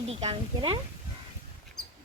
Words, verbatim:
இப்படி காமிக்கிறேன்.